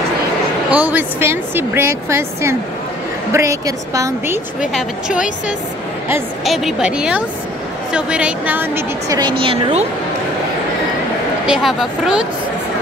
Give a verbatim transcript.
Always fancy breakfast in Breakers Palm Beach. We have choices as everybody else. So we're right now in Mediterranean room. They have a fruits,